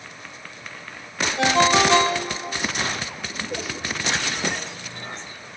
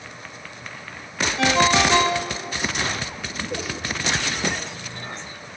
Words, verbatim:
(no speech)